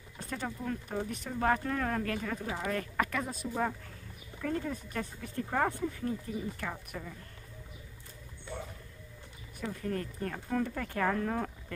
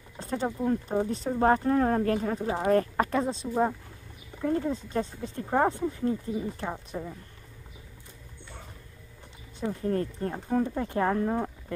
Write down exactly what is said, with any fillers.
è stato appunto disturbato nell'ambiente naturale, a casa sua. Quindi cosa è successo? Questi qua sono finiti in carcere. Sono finiti appunto perché hanno